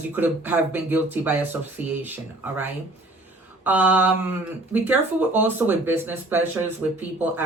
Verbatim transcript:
You could have been guilty by association, all right? Um, be careful also with business pleasures with people